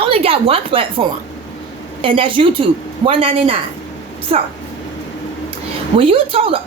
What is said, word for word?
only got one platform, and that's YouTube, one ninety-nine. So when you told an